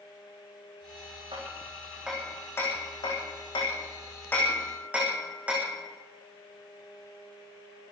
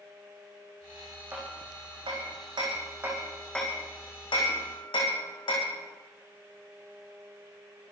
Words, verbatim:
(no speech)